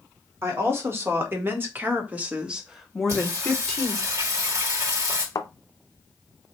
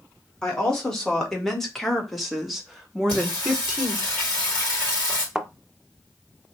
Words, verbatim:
I also saw immense carapaces, more than fifteen